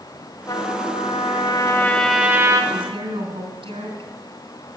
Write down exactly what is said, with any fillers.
Is there no hope, Derek?